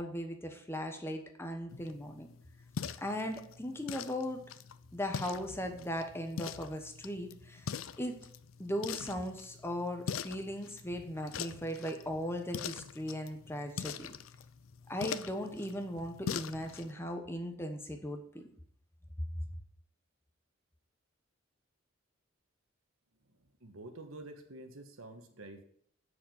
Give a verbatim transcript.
Be with a flashlight until morning. And thinking about the house at that end of our street, it those sounds or feelings were magnified by all the history and tragedy. I don't even want to imagine how intense it would be. Both of those experiences sounds terrifying.